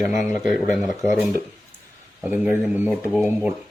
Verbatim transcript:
ധ്യാനങ്ങളൊക്കെ ഇവിടെ നടക്കാറുണ്ട്. അതും കഴിഞ്ഞ് മുന്നോട്ട് പോകുമ്പോൾ